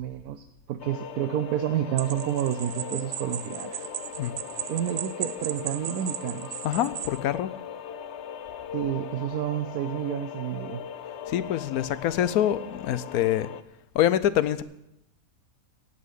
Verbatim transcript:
menos, porque creo que un peso mexicano son como doscientos pesos colombianos. Mm. Entonces me dicen que treinta mil mexicanos. Ajá, por carro. Sí, esos son seis millones y medio. Sí, pues le sacas eso, este, obviamente también